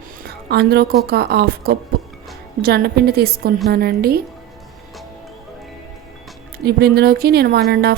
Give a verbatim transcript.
అందులోకి ఒక half cup జొన్నపిండి తీసుకుంటున్నానండి. ఇప్పుడు ఇందులోకి నేను వన్ అండ్ హాఫ్